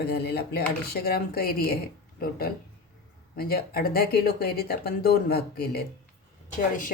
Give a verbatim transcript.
झालेलं आपले अडीचशे ग्राम कैरी आहे टोटल, म्हणजे अर्धा किलो कैरीत आपण दोन भाग केलेत. अडीचशे